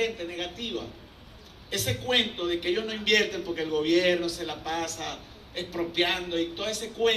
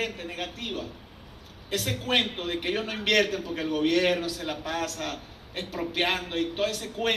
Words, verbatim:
gente negativa. Ese cuento de que ellos no invierten porque el gobierno se la pasa expropiando y todo ese cuento